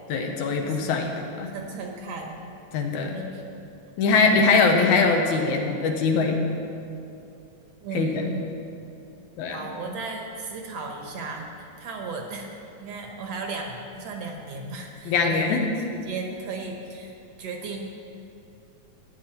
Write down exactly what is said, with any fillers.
对，走一步算一步吧。很诚恳，真的。你还你还有你还有几年的机会可以等？对啊，好，我再思考一下，看我应该我还有两算两年吧，两年时间可以决定